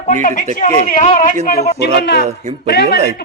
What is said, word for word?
ನೀಡಿದ್ದಕ್ಕೆ ಇಂದು ಹೋರಾಟ ಹಿಂಪಡೆಯಲಾಯಿತು.